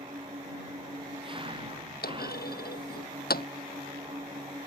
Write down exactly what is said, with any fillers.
(no speech)